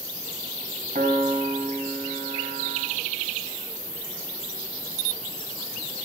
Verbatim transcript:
(no speech)